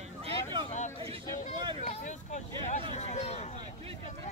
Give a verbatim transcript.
Deus com a gente.